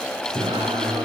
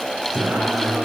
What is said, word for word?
(no speech)